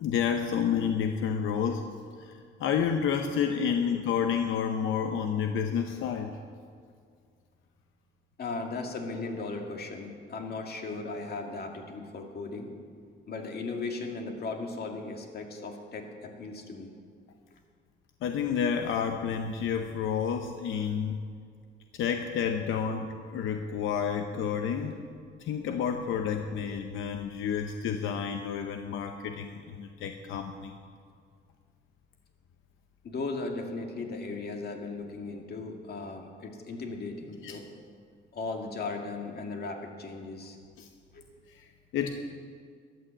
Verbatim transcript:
There are so many different roles. Are you interested in coding or more on the business side? Uh, that's the million dollar question. I'm not sure I have the aptitude for coding, but the innovation and the problem solving aspects of tech appeals to me. I think there are plenty of roles in tech that don't require coding. Think about product management, U X design, or even marketing in a tech company. Those are definitely the areas I've been looking into. Uh, it's intimidating, though, all the jargon and the rapid changes. It